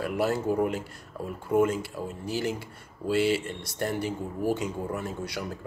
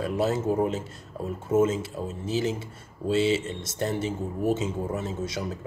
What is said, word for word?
اللاينج والرولينج او الكرولينج او النيلينج والستاندينج والووكينج والرانينج والجامبينج.